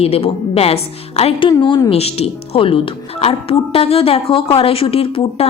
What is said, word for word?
দিয়ে দেবো, ব্যাস। আর একটু নুন, মিষ্টি, হলুদ। আর পুরটাকেও দেখো, কড়াইশুঁটির পুরটা